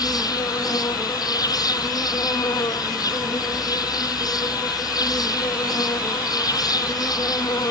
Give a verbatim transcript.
(no speech)